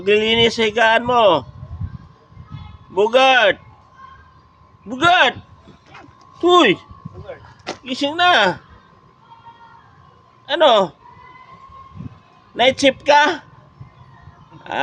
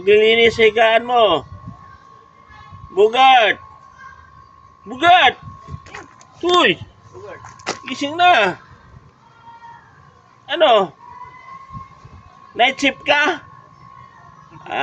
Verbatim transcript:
Maglilinis sa higaan mo. Bugart. Bugart. Tuy. Gising na. Ano? Night shift ka?